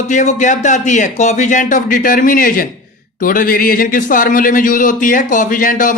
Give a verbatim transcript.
होती है वो क्या बताती है? Coefficient of determination. Total variation किस फार्मूले में यूज होती है? Coefficient of